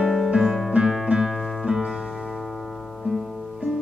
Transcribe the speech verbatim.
(no speech)